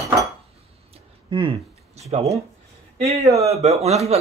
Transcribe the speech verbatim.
Mmh, super bon. Et euh, bah, on arrive à